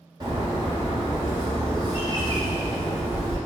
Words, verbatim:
(no speech)